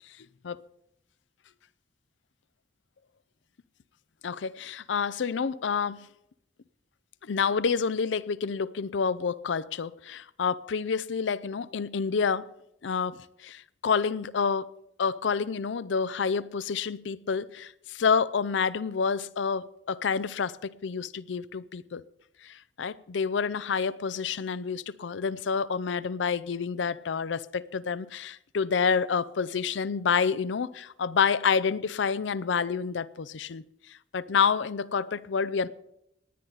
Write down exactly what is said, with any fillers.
Uh, okay. Uh, so you know, uh, nowadays only like we can look into our work culture. Uh, previously, like you know, in India, uh, calling uh, uh, calling you know the higher position people sir or madam was a, a kind of respect we used to give to people, right? They were in a higher position and we used to call them sir or madam by giving that uh, respect to them, to their uh, position, by you know uh, by identifying and valuing that position. But now in the corporate world we are